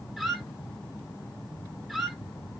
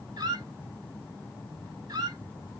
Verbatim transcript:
(no speech)